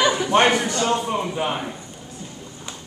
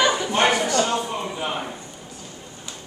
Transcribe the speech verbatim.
Why is your cell phone dying?